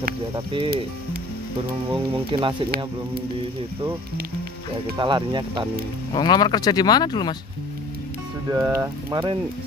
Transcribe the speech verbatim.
kerja, tapi berhubung mungkin nasibnya belum di situ, ya kita larinya ke tani. Oh, ngelamar kerja di mana dulu, Mas? Sudah kemarin